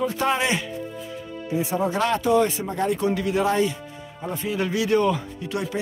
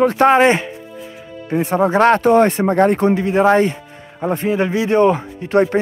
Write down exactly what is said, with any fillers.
ascoltare, te ne sarò grato, e se magari condividerai alla fine del video i tuoi pensieri